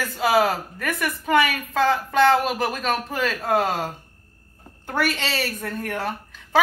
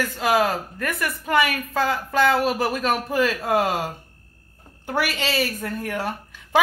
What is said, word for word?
This, uh, this is plain flour, but we're going to put uh, three eggs in here.